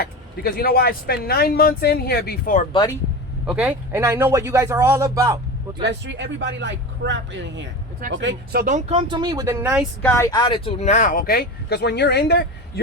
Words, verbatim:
Because you know why? I've spent nine months in here before, buddy. Okay? And I know what you guys are all about. What's you guys that? Treat everybody like crap in here. It's actually, okay? So don't come to me with a nice guy attitude now, okay? Because when you're in there, you're